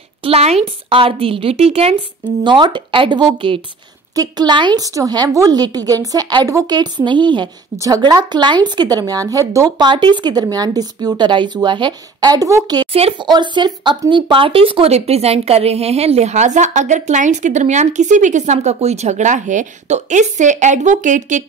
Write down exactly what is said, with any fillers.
Clients are the litigants not advocates, कि clients जो हैं वो लिटिगेंट्स हैं, एडवोकेट्स नहीं है। झगड़ा क्लाइंट्स के दरमियान है, दो पार्टीज के दरमियान डिस्प्यूट अराइज हुआ है। एडवोकेट सिर्फ और सिर्फ अपनी पार्टीज को रिप्रेजेंट कर रहे हैं, लिहाजा अगर क्लाइंट्स के दरमियान किसी भी किस्म का कोई झगड़ा है तो इससे एडवोकेट के